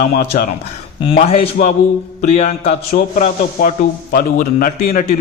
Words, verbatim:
సమాచారం. మహేష్ బాబు, ప్రియాంక చోప్రాతో పాటు పలువురు నటీనటులు